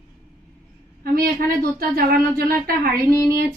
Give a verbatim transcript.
আমি এখানে দুধটা জ্বালানোর জন্য একটা হাঁড়ি নিয়ে নিয়েছি।